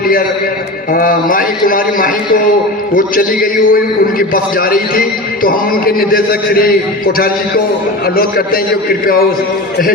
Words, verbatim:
माही कुमारी माही को वो चली गई हुई, उनकी बस जा रही थी, तो हम उनके निदेशक श्री कोठारी जी को अनुरोध करते हैं कि कृपया उस